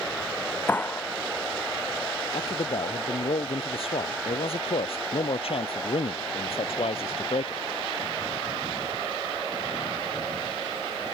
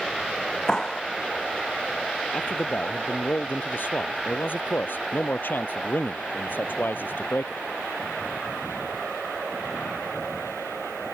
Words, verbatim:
After the bell had been rolled into the swamp, there was, of course, no more chance of ringing in such wise as to break it.